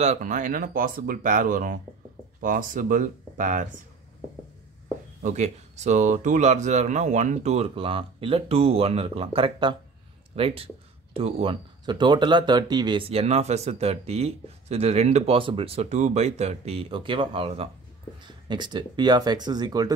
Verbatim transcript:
இருக்குன்னா என்னென்ன பாசிபிள் பேர் வரும்? Possible purse. Okay, so two லார்ஜராக இருக்குன்னா ஒன் டூ இருக்கலாம், இல்லை டூ ஒன் இருக்கலாம். கரெக்டாக? Right, two one. ஸோ டோட்டலாக thirty ways, N of S thirty. So இது ரெண்டு possible, so two by thirty. ஓகேவா? அவ்வளோதான். Next P of X is equal to